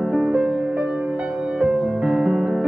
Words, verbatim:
(no speech)